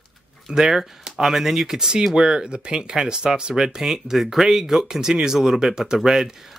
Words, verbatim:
there. Um, and then you could see where the paint kind of stops, the red paint. The gray go continues a little bit, but the red